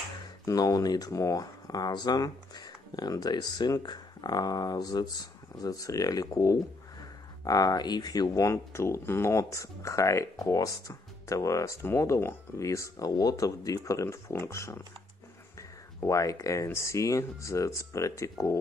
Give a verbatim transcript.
no need more uh, them, and I think uh, that's that's really cool. Uh, if you want to not high cost Telerik model with a lot of different functions like A N C, that's pretty cool.